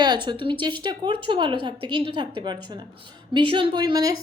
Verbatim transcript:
আছো, তুমি চেষ্টা করছো ভালো থাকতে কিন্তু থাকতে পারছো না, ভীষণ পরিমাণে